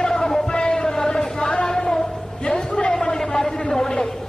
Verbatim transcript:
ముప్పై ఐదు నలభై స్థానాలను తెలుసుకునేటువంటి పరిస్థితి ఉండే